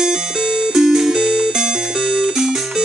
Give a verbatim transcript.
(no speech)